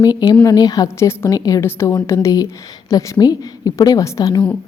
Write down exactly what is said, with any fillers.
లక్ష్మి ఏమనని హక్ చేసుకుని ఏడుస్తూ ఉంటుంది. లక్ష్మి ఇప్పుడే వస్తాను